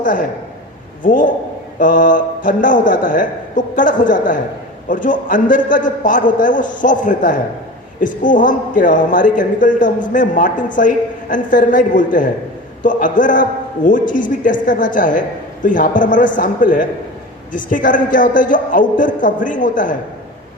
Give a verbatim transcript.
होता है वो ठंडा हो जाता है तो कड़क हो जाता है, और जो अंदर का जो पार्ट होता है वो सॉफ्ट रहता है। इसको हम हमारे केमिकल टर्म्स में मार्टेनसाइट एंड फ़ारेनहाइट बोलते हैं। तो अगर आप वो चीज़ भी टेस्ट करना चाहे तो यहाँ पर हमारे पास सैंपल है, जिसके कारण क्या होता है जो आउटर कवरिंग होता है